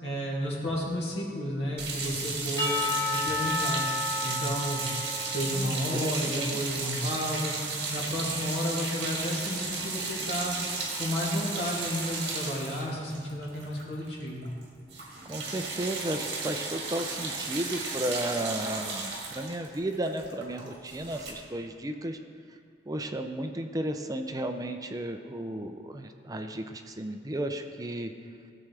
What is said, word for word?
é, nos próximos ciclos, né, que você for implementar. Então, seja uma hora, depois uma pausa, na próxima hora você vai até sentir que você está com mais vontade ainda de trabalhar, se sentindo até mais produtivo. Com certeza, faz total sentido para a minha vida, né, para a minha rotina, essas tuas dicas. Poxa, muito interessante realmente o, as dicas que você me deu. Acho que